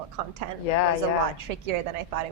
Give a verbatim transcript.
content yeah, was a yeah. lot trickier than I thought it